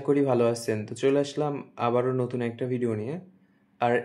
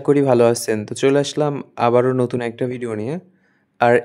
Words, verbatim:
করি ভালো আছেন। তো চলে আসলাম আবারও নতুন একটা ভিডিও নিয়ে। আর